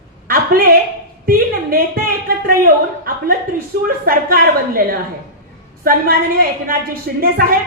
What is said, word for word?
आपले तीन नेते एकत्र येऊन आपलं त्रिशूळ सरकार बनलेलं आहे. सन्माननीय एकनाथजी शिंदे साहेब,